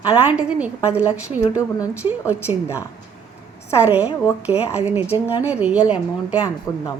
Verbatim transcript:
అలాంటిది నీకు పది లక్షలు యూట్యూబ్ నుంచి వచ్చిందా? సరే, ఓకే, అది నిజంగానే రియల్ అమౌంటే అనుకుందాం.